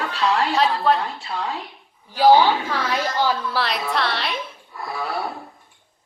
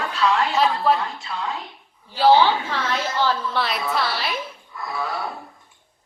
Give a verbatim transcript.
Hân Quân. Gió Thái on my Thái.